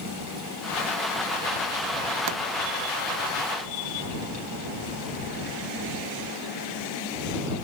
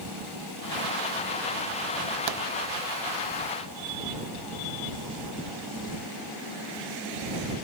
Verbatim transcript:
(no speech)